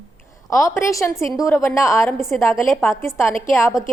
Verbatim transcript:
operation ಸಿಂಧೂರವನ್ನ ಆರಂಭಿಸಿದಾಗಲೇ ಪಾಕಿಸ್ತಾನಕ್ಕೆ ಆ ಬಗ್ಗೆ